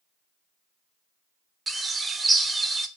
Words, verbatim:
(no speech)